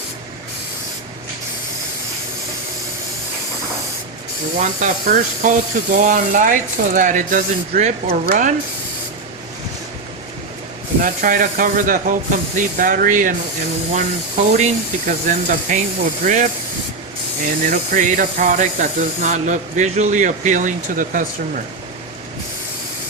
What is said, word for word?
We want the first coat to go on light so that it doesn't drip or run. Do not try to cover the whole complete battery in, in one coating, because then the paint will drip and it'll create a product that does not look visually appealing to the customer.